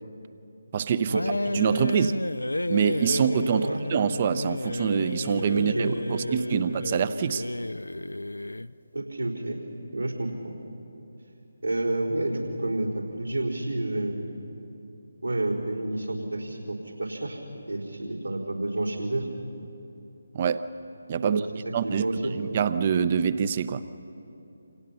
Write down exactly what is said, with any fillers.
Parce qu'ils font partie d'une entreprise. Mais ils sont auto-entrepreneurs en soi. C'est en fonction de, ils sont rémunérés pour ce qu'ils font. Ils n'ont pas de salaire fixe. Ok, ok. Ouais, je comprends. Euh, ouais, du coup, comme tu as pu le dire aussi, euh, ouais, euh, une licence de taxi, ça coûte super cher. Et si t'en as pas besoin chez eux, Ouais. Il n'y a pas besoin de c'est ça licence, qu'il il y a faut juste besoin aussi. d'une carte de, de V T C, quoi.